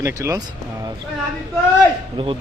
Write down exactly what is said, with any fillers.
একটি লঞ্চ আর